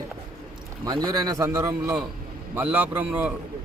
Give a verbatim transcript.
మంజూరైన సందర్భంలో మల్లాపురంలో